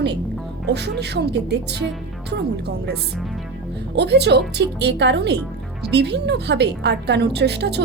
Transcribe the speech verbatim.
অনেক অশনি সংকেত দেখছে তৃণমূল কংগ্রেস। অভিযোগ ঠিক এ কারণেই বিভিন্নভাবে আটকানোর চেষ্টা